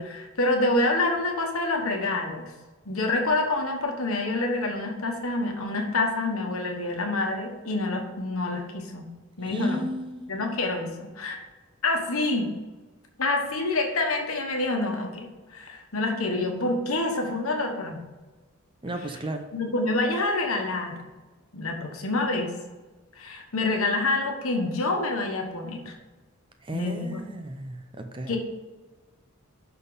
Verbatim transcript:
Pero te voy a hablar una cosa de los regalos. Yo recuerdo que una oportunidad yo le regalé unas tazas a mi, a unas tazas a mi abuela el día de la madre y no, lo- no las quiso. Me dijo, no, yo no quiero eso. Así, así directamente ella me dijo, no, no quiero, no las quiero. Y yo, ¿por qué? Eso fue un dolor para mí. No, pues claro. No, pues me vayas a regalar la próxima vez, me regalas algo que yo me vaya a poner. Me dijo, Eh, ok. que